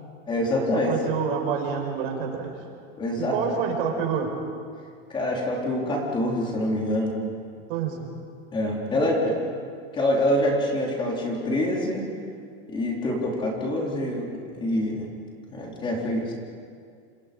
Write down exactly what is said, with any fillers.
É, exatamente. Bateu a bolinha no branco atrás. E qual Exato. iPhone que ela pegou? Cara, acho que ela pegou o quatorze, se eu não me engano. Doze. É. Ela, é- que ela, ela já tinha, acho que ela tinha o treze e trocou pro quatorze e. É, é, foi isso.